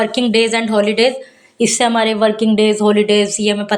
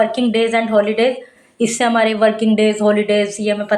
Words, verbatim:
working days and holidays, इससे हमारे working days holidays ये हमें